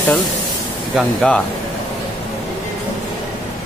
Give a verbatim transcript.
Ganga.